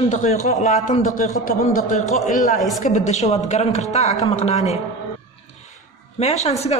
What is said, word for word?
دقيقة labaatan دقيقة toban دقيقة إلا إسكب الدشوات قرن كرتاع كما قنانية ماشان سيدا